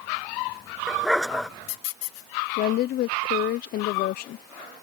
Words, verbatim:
Blended with courage and devotion.